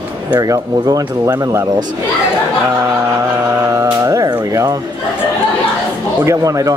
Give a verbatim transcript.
There we go. We'll go into the lemon levels. Uh, there we go. We'll get one I don't